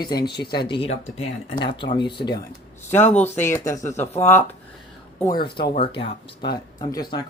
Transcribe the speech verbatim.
things she said to heat up the pan, and that's what I'm used to doing. So we'll see if this is a flop or if they'll work out, but I'm just not going to